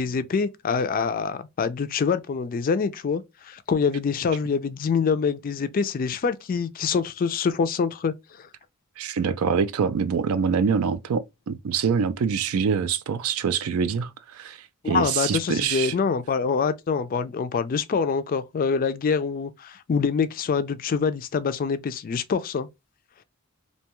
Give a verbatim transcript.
des épées à, à, à dos de cheval pendant des années, tu vois. Quand il y avait des charges où il y avait dix mille hommes avec des épées, c'est les chevals qui, qui sont se foncer entre eux. Je suis d'accord avec toi. Mais bon, là, mon ami, on a un peu, on s'éloigne un peu du sujet euh, sport, si tu vois ce que je veux dire. Et Ah bah si je attention, peux, c'est des... je- Non, on parle, on, attends, on parle, on parle de sport là encore. Euh, la guerre où, où les mecs qui sont à dos de cheval, ils se tapent à son épée, c'est du sport ça.